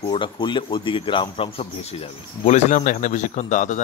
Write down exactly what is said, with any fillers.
পুরোটা খুললে ওদিকে গ্রাম ফ্রাম সব ভেসে যাবে। বলেছিলাম না এখানে বেশিক্ষণ দাঁড়াতে